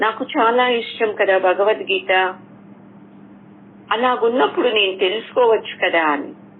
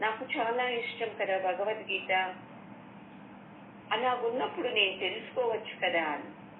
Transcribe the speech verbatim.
నాకు చాలా ఇష్టం కదా భగవద్గీత, అలాగున్నప్పుడు నేను తెలుసుకోవచ్చు కదా అని.